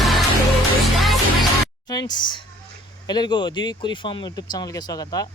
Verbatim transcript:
Friends, ಎಲ್ಲರಿಗೂ ದಿವಿ ಕುರಿ form YouTube ಚಾನಲ್ಗೆ ಸ್ವಾಗತ.